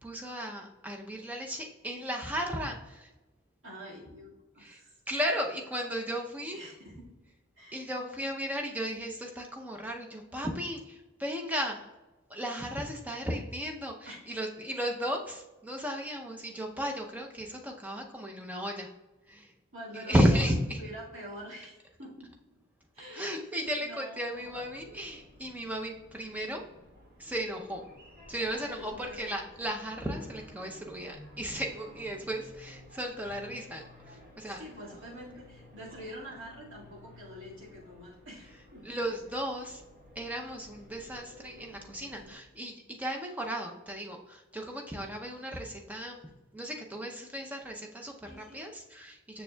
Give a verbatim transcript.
puso a, a hervir la leche en la jarra. Ay, Dios. Claro, y cuando yo fui, y yo fui a mirar y yo dije, esto está como raro. Y yo, papi, venga, la jarra se está derritiendo. Y los, y los dogs no sabíamos. Y yo, pa, yo creo que eso tocaba como en una olla. Cuando no estuviera peor. Y yo le no. conté a mi mami, y mi mami primero se enojó. Primero se enojó porque la, la jarra se le quedó destruida. Y, se, y después soltó la risa. O sea, sí, pues obviamente destruyeron la jarra y tampoco quedó leche que tomar. Los dos éramos un desastre en la cocina. Y, y ya he mejorado, te digo. Yo como que ahora veo una receta, no sé, que tú ves esas recetas súper rápidas. Y yo